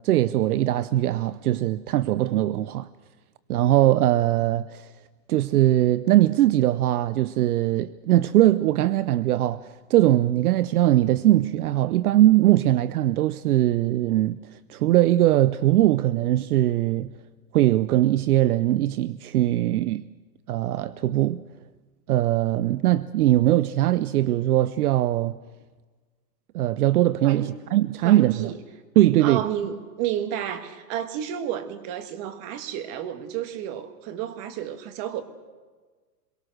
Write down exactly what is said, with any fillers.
这也是我的一大兴趣爱好，就是探索不同的文化。然后呃，就是那你自己的话，就是那除了我刚才感觉哈，这种你刚才提到的你的兴趣爱好，一般目前来看都是，嗯除了一个徒步，可能是会有跟一些人一起去呃徒步，呃，那你有没有其他的一些，比如说需要呃比较多的朋友一起参与参与的那种？团体。对对哦，对。明明白。呃，其实我那个喜欢滑雪，我们就是有很多滑雪的好小伙